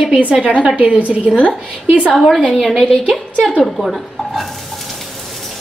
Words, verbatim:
പീസായിട്ടാണ് cut ചെയ്ത് വെച്ചിരിക്കുന്നത്. ഈ സവോള ഞാൻ ഈ എണ്ണയിലേക്ക് ചേർത്ത് കൊടുക്കുകയാണ്.